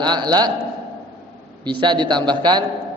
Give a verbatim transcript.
a'la bisa ditambahkan